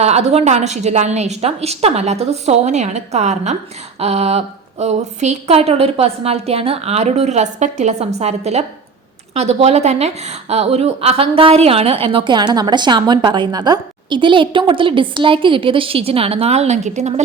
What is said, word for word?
അതുകൊണ്ടാണ് ഷിജുലാലിനെ ഇഷ്ടം. ഇഷ്ടമല്ലാത്തത് സോനയാണ്. കാരണം ഫേക്കായിട്ടുള്ളൊരു പേഴ്സണാലിറ്റിയാണ്, ആരോടും ഒരു റെസ്പെക്റ്റ് ഇല്ല സംസാരത്തിൽ, അതുപോലെ തന്നെ ഒരു അഹങ്കാരിയാണ് എന്നൊക്കെയാണ് നമ്മുടെ ശ്യാമോൻ പറയുന്നത്. ഇതിൽ ഏറ്റവും കൂടുതൽ ഡിസ്ലൈക്ക് കിട്ടിയത് ഷിജിനാണ്, നാലെണ്ണം കിട്ടി. നമ്മുടെ